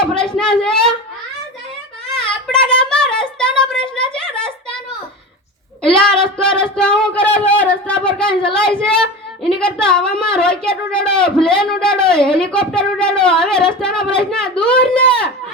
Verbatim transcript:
પ્રશ્ન છે? હા સાહેબ, આપણા ગામમાં રસ્તાનો પ્રશ્ન છે, રસ્તાનો. એટલે આ રસ્તો રસ્તો હું કરો છો? રસ્તા પર કઈ ચલાય છે? એની કરતા હવામાં રોકેટ ઉડાડો, પ્લેન ઉડાડો, હેલિકોપ્ટર ઉડાડો. હવે રસ્તાનો પ્રશ્ન દૂર ને